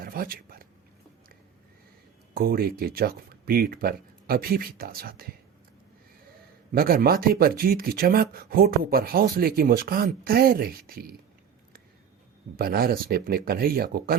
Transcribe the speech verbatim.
दरवाजे पर। घोड़े के जख्म पीठ पर अभी भी ताजा थे, मगर माथे पर जीत की चमक, होठों पर हौसले की मुस्कान तैर रही थी। बनारस ने अपने कन्हैया को